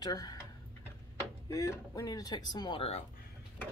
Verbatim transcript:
Yep, we need to take some water out.